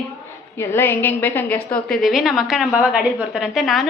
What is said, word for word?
ಎಲ್ಲ ಹೆಂಗೆ ಹೆಂಗೆ ಬೇಕು ಹಂಗೆ ಎಸ್ತು ಹೋಗ್ತಿದ್ದೀವಿ. ನಮ್ಮ ಅಕ್ಕ ನಮ್ಮ ಬಾವ ಗಾಡೀಲಿ ಬರ್ತಾರಂತೆ. ನಾನು